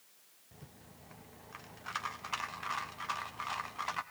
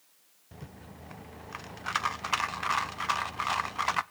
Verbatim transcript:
(no speech)